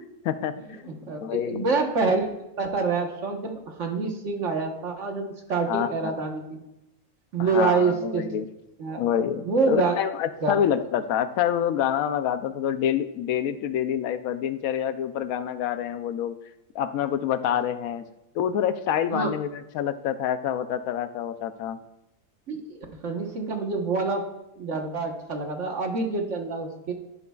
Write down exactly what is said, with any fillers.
Okay. मैं पहले था रैप सॉन्ग जब हनी सिंह आया था, जब हाँ स्टार्टिंग एरा हाँ था हनी सिंह, ब्लू हाँ आइज के, वही वही वो तो उस गा, टाइम अच्छा भी गाना। लगता था। अच्छा वो गाना वाना गाता था तो daily daily to daily life है, दिनचर्या के ऊपर गाना गा रहे हैं वो लोग, अपना कुछ बता रहे हैं, तो वो थोड़ा स्टाइल मारने में हाँ, भी अच्छा लगता था, ऐसा होता था वैसा होता था। नहीं, हनी सिंह का मुझे वो वाला ज्यादा अच्छा लगा था। अभी जो चल रहा है उसके